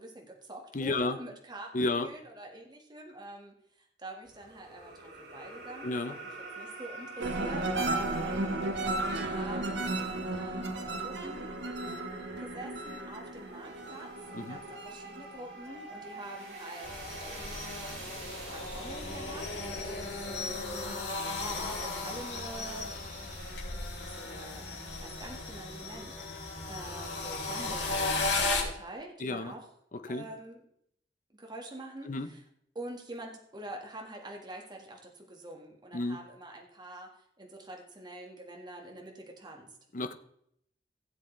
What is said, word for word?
bisschen gezockt wurde Ja, mit ja. Kartenspielen oder Ähnlichem. Ähm, da bin ich dann halt einmal dran vorbeigegangen. Das hat Ja. mich jetzt nicht so interessiert. Gesessen auf dem Marktplatz. Da Mhm. gab's dann verschiedene Gruppen und die haben halt gemacht. Alle 'ne ich weiß gar nicht, wie man die nennt. Ähm, die dann Ja, auch, okay. ähm, Geräusche machen. Mhm. Und jemand oder haben halt alle gleichzeitig auch dazu gesungen. Und dann Mhm. haben immer ein Paar in so traditionellen Gewändern in der Mitte getanzt. Ok